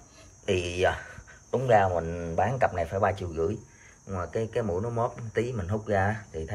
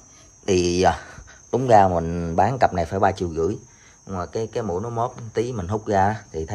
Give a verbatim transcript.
Thì đúng ra mình bán cặp này phải ba triệu rưỡi, nhưng mà cái cái mũi nó móp tí mình hút ra thì